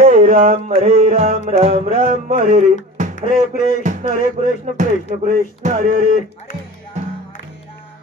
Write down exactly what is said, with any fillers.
Hare Ram, Hare Ram, Ram Ram, Hare Hare. Hare Krishna, Hare Krishna, Krishna Krishna, Hare Hare.